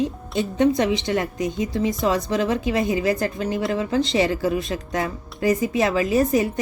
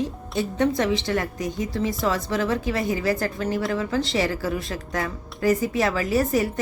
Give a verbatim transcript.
एकदम चविष्ट लागते. ही तुम्ही सॉस बरोबर किंवा हिरव्या चटणी बरोबर पण शेअर करू शकता. रेसिपी आवडली असेल तर